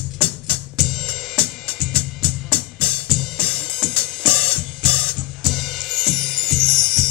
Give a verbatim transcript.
(no speech)